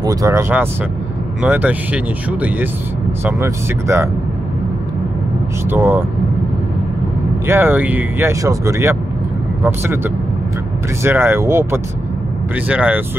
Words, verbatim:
будет выражаться. Но это ощущение чуда есть со мной всегда. Что я, я еще раз говорю, я абсолютно презираю опыт, презираю сущность.